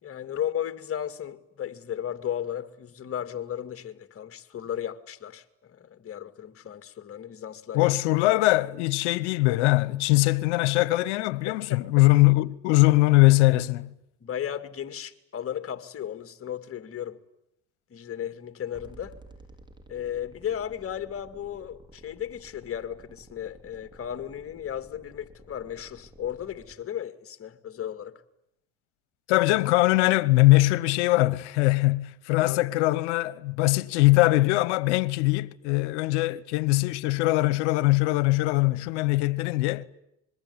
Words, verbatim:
Yani Roma ve Bizans'ın da izleri var. Doğal olarak yüzyıllarca onların da şeyde kalmış. Surları yapmışlar. Diyarbakır'ın şu anki surlarını Bizanslılar O yapmış. surlar da hiç şey değil böyle ha. Çin Seddi'nden aşağı kalır yanı yok biliyor musun? Uzunluğu, uzunluğunu vesairesini. Bayağı bir geniş alanı kapsıyor. Onun üstüne oturuyor biliyorum. Dicle Nehri'nin kenarında. Ee, bir de abi galiba bu şeyde geçiyor Diyarbakır ismi. Ee, Kanuni'nin yazdığı bir mektup var meşhur. Orada da geçiyor değil mi ismi özel olarak? Tabii canım Kanuni hani me- meşhur bir şey vardı. Fransa kralına basitçe hitap ediyor ama Benki deyip e, önce kendisi işte şuraların şuraların şuraların şuraların şu memleketlerin diye